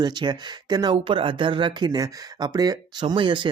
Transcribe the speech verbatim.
છે તેના ઉપર આધાર રાખીને આપણે સમય હશે